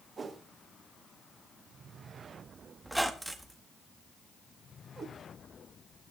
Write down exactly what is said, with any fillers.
(no speech)